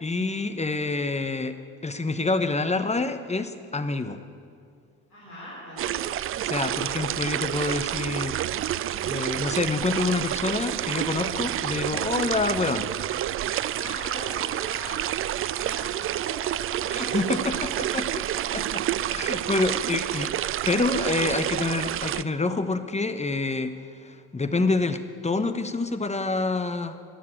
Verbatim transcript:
Y eh, el significado que le da la R A E es amigo. O sea, por ejemplo, yo te puedo decir, eh, no sé, me encuentro con una persona que yo conozco, le digo, hola, weón. Bueno, y- y- pero eh, hay que tener, hay que tener ojo porque eh, depende del tono que se use para,